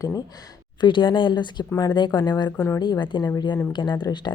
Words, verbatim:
ತಿಳಿಸ್ತೀನಿ. ವಿಡಿಯೋನ ಎಲ್ಲೂ ಸ್ಕಿಪ್ ಮಾಡದೆ ಕೊನೆವರೆಗೂ ನೋಡಿ. ಇವತ್ತಿನ ವಿಡಿಯೋ ನಿಮ್ಗೆ ಏನಾದರೂ ಇಷ್ಟ